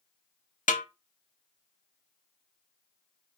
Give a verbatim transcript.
(no speech)